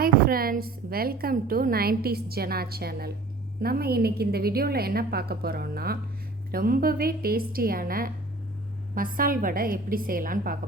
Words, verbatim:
Hi friends, welcome to nineties Jana channel. நம்ம இன்றைக்கி இந்த வீடியோவில் என்ன பார்க்க போகிறோம்னா, ரொம்பவே டேஸ்டியான மசால் வடை எப்படி செய்யலான்னு பார்க்க